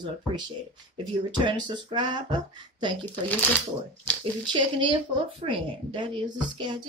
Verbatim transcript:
I appreciate it. If you're a returning subscriber, thank you for your support. If you're checking in for a friend, that is a schedule.